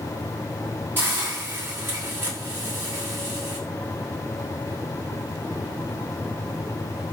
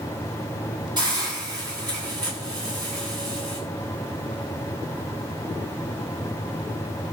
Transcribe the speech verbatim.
(no speech)